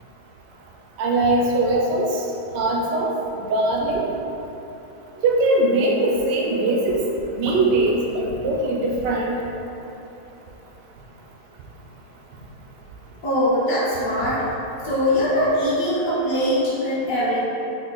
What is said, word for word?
I like soy sauce, hot sauce, garlic. You can make the same basics meal ways but totally different. Oh, that's smart. So you're not eating a plain chicken every